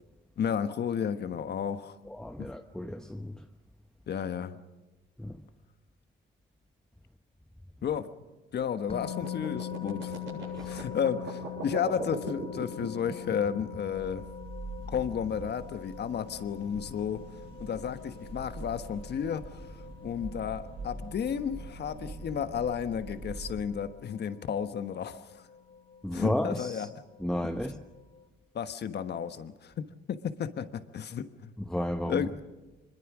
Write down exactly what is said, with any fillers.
Melancholia, genau, auch. Boah, Melancholia ist so gut. Ja, ja. Ja. Ja, genau, der Lars von Trier ist gut. Äh, ich arbeite für, für solche äh, Konglomerate wie Amazon und so. Und da sagte ich, ich mag Lars von Trier. Und äh, ab dem habe ich immer alleine gegessen in, der, in dem Pausenraum. Also Was? ja, Nein, echt? was für Banausen. Weil, Äh, warum?